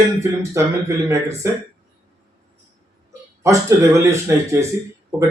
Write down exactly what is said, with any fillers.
films తమిళ film మేకర్సే first revolutionise చేసి ఒక